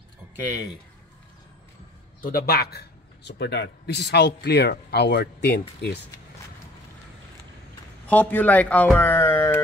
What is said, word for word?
Okay. To the back. Super dark. This is how clear our tint is. Hope you like our